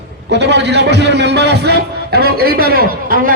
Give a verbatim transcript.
গতবার জেলা পরিষদের মেম্বার আসলাম এবং এইবারও আল্লাহ